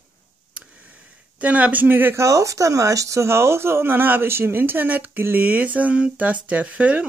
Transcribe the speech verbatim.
Den habe ich mir gekauft, dann war ich zu Hause und dann habe ich im Internet gelesen, dass der Film